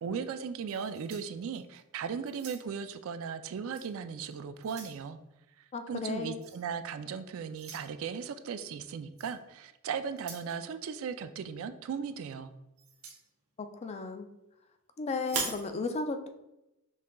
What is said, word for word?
오해가 생기면 의료진이 다른 그림을 보여주거나 재확인하는 식으로 보완해요. 아, 통증 그래. 위치나 감정 표현이 다르게 해석될 수 있으니까 짧은 단어나 손짓을 곁들이면 도움이 돼요. 그렇구나. 근데 그러면 의사소통